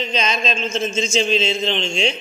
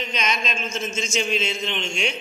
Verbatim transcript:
ஆற்காட்டில் திருச்சபையில் இருக்கிறவங்களுக்கு